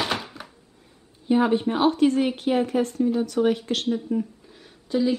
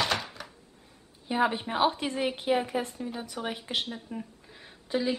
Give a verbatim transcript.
Hier habe ich mir auch diese Ikea-Kästen wieder zurechtgeschnitten. Da liegt